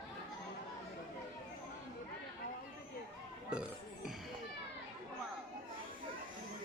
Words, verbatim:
Uh.